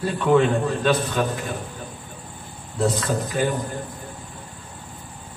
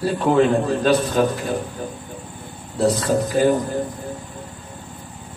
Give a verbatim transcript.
कोई ना दस्तखत कयो दस्तखत कयो